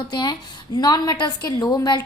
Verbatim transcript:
होते हैं non metals के लो मेल्ट